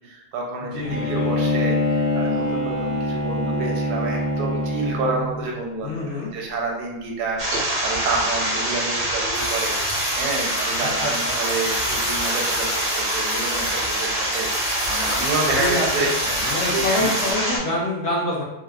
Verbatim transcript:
তখন ওই যে দিকে বসে আ নতুন, নতুন কিছু বন্ধু পেয়েছিলাম। একদম চিল করার মতো যে হুম, বন্ধু-বান্ধব হুম। যে সারাদিন গিটার আর কাহন এগুলা নিয়ে ঘোরাঘুরি করে। হ্যাঁ? মানে আচ্ছা, গান-টান আচ্ছা। করে খুব মজা-টজা করতেছে এরকম একটা বন্ধুদের সাথে মানে আমিও দেখা গেছে যে মানে এই সবাই, সবাই খুব গান, গান বাজনা